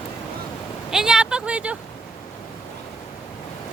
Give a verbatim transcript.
Ini apa gue tuh?